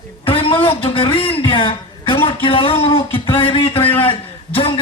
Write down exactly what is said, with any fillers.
Try malog, jong karin dia, kamot kilalong ro, kitry ri, try ra, jong